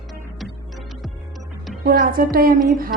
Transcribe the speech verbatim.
ওর আচারটাই আমি